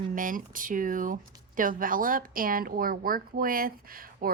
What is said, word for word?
meant to develop and or work with or